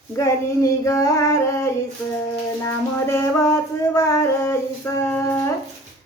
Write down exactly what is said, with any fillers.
घरी निघारईस नामदेवाच वारईस